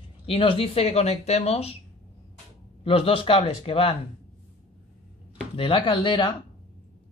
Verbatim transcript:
y nos dice que conectemos los dos cables que van de la caldera